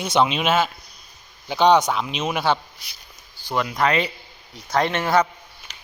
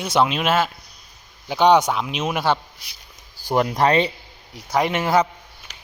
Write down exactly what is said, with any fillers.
คือสองนิ้วนะฮะแล้วก็สามนิ้วนะครับส่วนไทป์อีกไทป์หนึ่งครับ